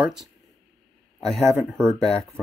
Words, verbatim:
I haven't heard back from